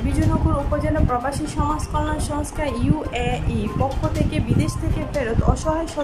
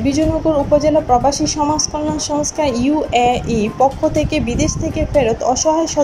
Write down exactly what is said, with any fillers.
বিজয়নগর উপজেলা প্রবাসী সমাজ কল্যাণ সংস্থা ইউ এ ই পক্ষ থেকে বিদেশ থেকে ফেরত অসহায়